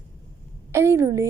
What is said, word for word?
အဲ့ဒီလူလေး